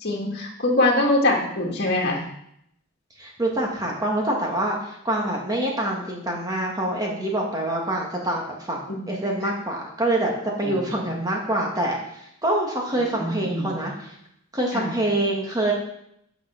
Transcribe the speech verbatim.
จริง คุณกวางต้องรู้จักอยู่ใช่ไหมคะรู้จักค่ะกวางรู้จักแต่ว่ากวางแบบไม่ได้ตามจริงจังมากเพราะอย่างที่บอกไปว่ากวางจะตามแบบฝั่ง เอส เอ็ม มมากกว่าก็เลยแบบจะไปอยู่ฝั่งนั้นมากกว่าแต่ก็เคยฟังเพลงเขานะเคยฟังเพลค่ะงเคย